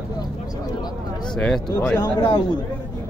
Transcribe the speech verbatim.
Certo, olha. Ferrão graúdo.